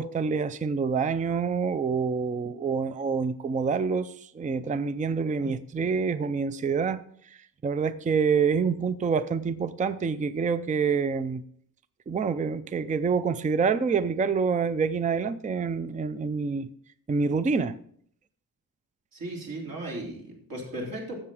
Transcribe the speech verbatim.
estarles haciendo daño o, o- o incomodarlos, eh, transmitiéndole mi estrés o mi ansiedad. La verdad es que es un punto bastante importante y que creo que, que, bueno, que, que- que debo considerarlo y aplicarlo eh, de aquí en adelante en, en- en mi, en mi rutina. Sí, sí, no, y pues perfecto.